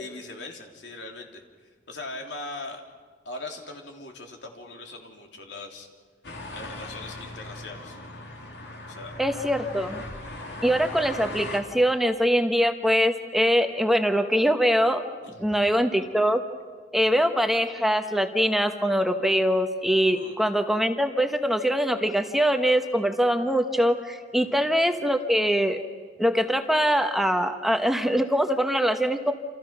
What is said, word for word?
Y viceversa, sí, realmente. O sea, además, ahora se está viendo mucho, se está popularizando mucho las, las relaciones interraciales. O sea, Es cierto. Y ahora con las aplicaciones, hoy en día, pues, eh, bueno, lo que yo veo, navego en TikTok, eh, veo parejas latinas con europeos y cuando comentan, pues se conocieron en aplicaciones, conversaban mucho y tal vez lo que, lo que atrapa a, a- a cómo se forma una relación es como